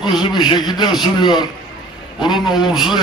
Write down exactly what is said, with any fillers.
hızlı bir şekilde ısınıyor. Bunun olumsuz